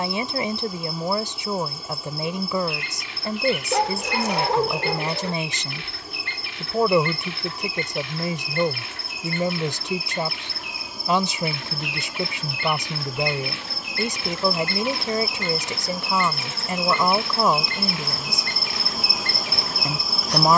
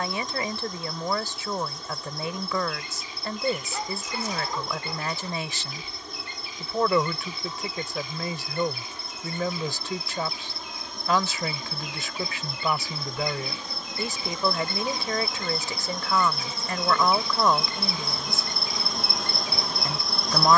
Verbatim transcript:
I enter into the amorous joy of the mating birds, and this is the miracle of imagination. The porter who took the tickets at Maze Hill remembers two chaps answering to the description passing the barrier. These people had many characteristics in common and were all called Indians. The